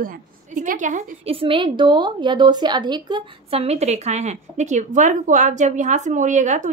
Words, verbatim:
है। ठीक है, क्या है इसमें दो या दो से अधिक सममित रेखाएं हैं। देखिए वर्ग को आप जब यहाँ से मोड़िएगा तो